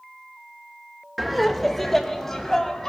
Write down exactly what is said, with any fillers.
Precisamente